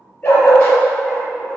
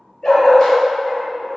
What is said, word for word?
(no speech)